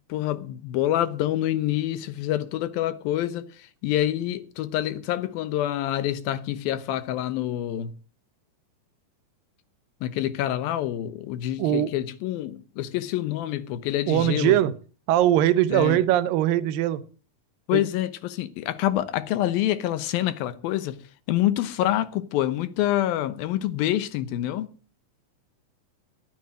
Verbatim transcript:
porra, boladão no início, fizeram toda aquela coisa. E aí, tu tá, li- sabe quando a Arya Stark enfia a faca lá no. Naquele cara lá, o, o de, que, que O, é tipo um. Eu esqueci o nome, pô, que ele é o de Homem de gelo. Gelo? Ah, o rei do, é o rei É. da, o rei do gelo. Pois Ele- é, tipo assim, acaba aquela ali, aquela cena, aquela coisa, é muito fraco, pô, é muita, é muito besta, entendeu?